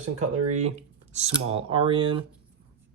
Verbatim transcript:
Cutlery, small Arian,